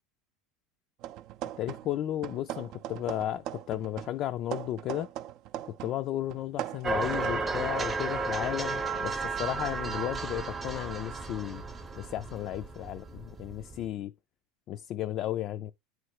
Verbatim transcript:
التاريخ كله. بص انا كنت ب... كنت لما بشجع رونالدو وكده كنت بقعد اقول رونالدو احسن لعيب وبتاع وكده في العالم. بس الصراحه يعني دلوقتي بقيت اقتنع ان ميسي ميسي احسن لعيب في العالم. يعني ميسي ميسي جامد قوي يعني.